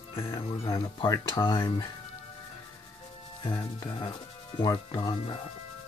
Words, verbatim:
and was on a part-time and uh, worked on uh,